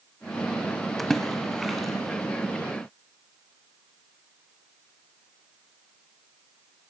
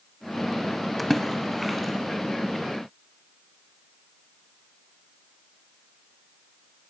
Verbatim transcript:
(no speech)